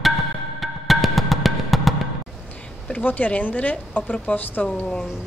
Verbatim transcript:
Per vuoti a rendere ho proposto